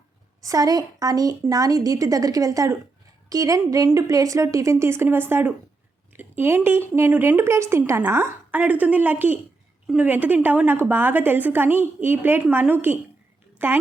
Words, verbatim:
సరే అని నాని దీప్తి దగ్గరికి వెళ్తాడు. కిరణ్ రెండు ప్లేట్స్లో టిఫిన్ తీసుకుని వస్తాడు. ఏంటి నేను రెండు ప్లేట్స్ తింటానా అని అడుగుతుంది లక్కీ. నువ్వెంత తింటావో నాకు బాగా తెలుసు, కానీ ఈ ప్లేట్ మనుకి